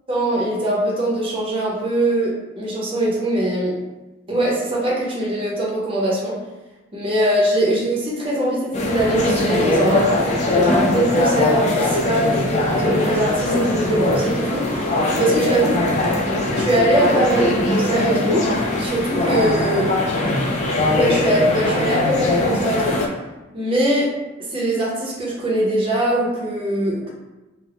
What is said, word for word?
temps, il était un peu temps de changer un peu mes chansons et tout, mais ouais, c'est sympa que tu m'aies donné autant de recommandations. Mais euh, j'ai j'ai aussi très envie cet été d'aller chez Jay, genre, euh, écouter des concerts en festival avec de nouveaux artistes et de nouveaux musiques. Parce que tu as dit, tu es allé à Paris, des concerts et tout, surtout que ouais, je suis allée je suis allée à Paris, des concerts et tout. Mais c'est des artistes que je connais déjà ou que,